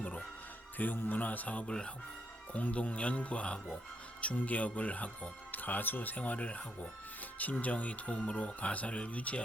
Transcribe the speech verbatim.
으로 교육문화 사업을 하고 공동 연구하고 중개업을 하고 가수 생활을 하고 신정의 도움으로 가사를 유지하고